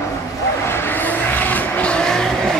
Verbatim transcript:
(no speech)